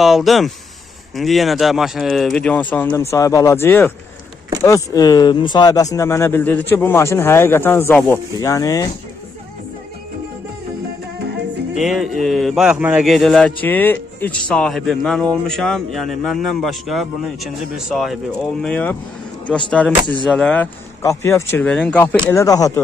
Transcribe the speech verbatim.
aldım. İndi yenə də maşın videonun sonunda müsahibə alacağıq. Öz e, müsahibəsində mənə bildirdi ki, bu maşın həqiqətən zavoddur. Yəni e, e, bayaq mənə qeyd elər ki, ilk sahibi mən olmuşam. Yəni məndən başqa bunun ikinci bir sahibi olmayıb. Göstərim sizlərə. Qapıya fikir verin. Qapı elə rahat